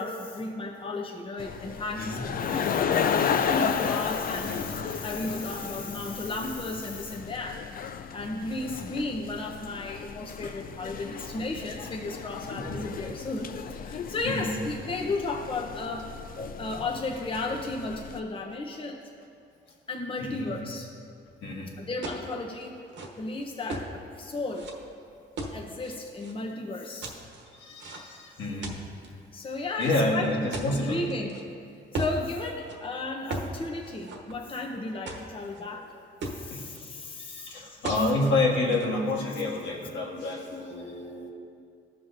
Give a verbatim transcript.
read my policy, right, in taxes, I read a lot about Mount Olympus and this and that. And Greece being one of my most favorite holiday destinations, fingers crossed I'll visit there soon. So yes, they do talk about uh, uh, alternate reality, multiple dimensions, and multiverse. Mm-hmm. Their mythology believes that soul exists in multiverse. Mm-hmm. So yeah, yeah it's quite intriguing. So given an opportunity, what time would you like to travel back? Uh, if I get an opportunity, I would like to travel back to